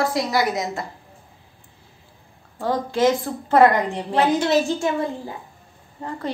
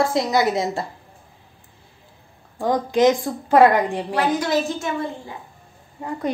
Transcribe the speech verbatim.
ಹೆಂಗಾಗಿದೆ ಅಂತ. Okay, super ಆಗಿದೆ. ಒಂದು ವೆಜಿಟೇಬಲ್ ಇಲ್ಲ ಯಾಕೆ